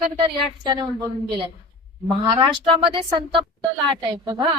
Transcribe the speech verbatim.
पटकन या ठिकाणी बोलून गेलाय. महाराष्ट्रामध्ये संतप्त लाट आहे बघा.